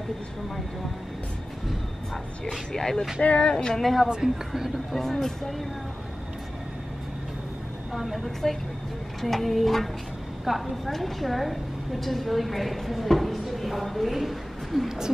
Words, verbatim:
This is from my dorm last year. See, I lived there, and then they have a incredible. This is a study room. Um, it looks like they got new furniture, which is really great because it used to be ugly.